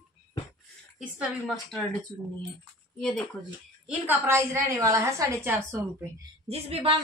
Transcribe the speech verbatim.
इस पर भी मस्टर्ड चुन्नी है। ये देखो जी, इनका प्राइस रहने वाला है साढ़े चार सौ रुपये। जिस भी